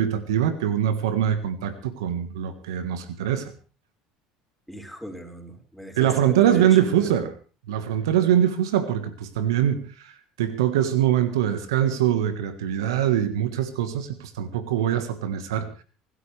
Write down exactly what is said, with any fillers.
cualitativa que una forma de contacto con lo que nos interesa. Híjole, hermano. Y la frontera es bien difusa. La frontera es bien difusa porque pues también TikTok es un momento de descanso, de creatividad y muchas cosas, y pues tampoco voy a satanizar